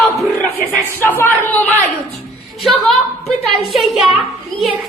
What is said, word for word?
Добре, все за що форму мають. Чого, питаюся я, їх